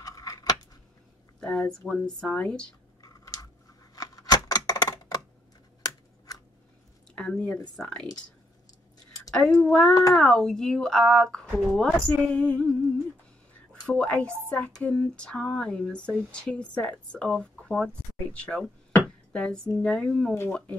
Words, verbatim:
There's one side. And the other side. Oh wow, you are quadding for a second time. So two sets of quads, Rachel. There's no more